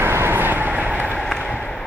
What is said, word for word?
(no speech)